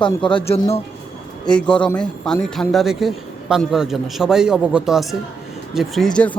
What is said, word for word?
পান করার জন্য, এই গরমে পানি ঠান্ডা রেখে পান করার জন্য। সবাই অবগত আছে যে ফ্রিজের